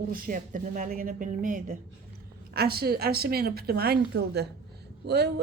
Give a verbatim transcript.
Uruş yaptı. Nemaligini bilmeydi. Aşı, aşı beni pütüm aynı kıldı.